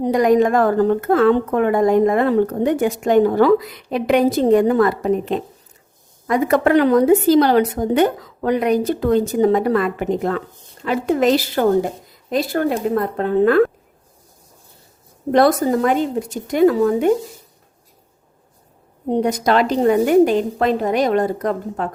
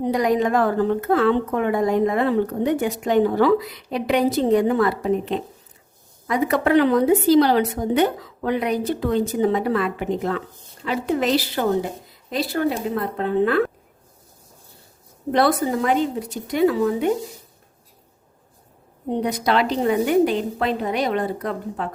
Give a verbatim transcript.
இந்த லைனில் தான் வரும் நம்மளுக்கு. ஆம்கோலோட லைனில் தான் நம்மளுக்கு வந்து ஜஸ்ட் லைன் வரும். எட்டரை இன்ச்சு இங்கேருந்து மார்க் பண்ணியிருக்கேன். அதுக்கப்புறம் நம்ம வந்து சீம் அலவன்ஸ் வந்து ஒன்றரை இன்ச்சு டூ இன்ச்சு இந்த மாதிரி நம்ம ஆட் பண்ணிக்கலாம். அடுத்து வெயிஸ்ட் ரவுண்டு. வெயிஸ்ட் ரவுண்டு எப்படி மார்க் பண்ணணும்னா, ப்ளவுஸ் இந்த மாதிரி விரிச்சிட்டு நம்ம வந்து இந்த ஸ்டார்டிங்லேருந்து இந்த எண்ட் பாயிண்ட் வரை எவ்வளோ இருக்குது அப்படின்னு பார்க்கணும்.